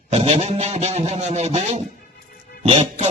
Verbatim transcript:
revenue division అనేది ఎక్కడ